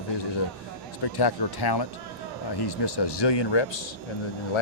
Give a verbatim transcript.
He's a spectacular talent. Uh, he's missed a zillion reps in the, in the last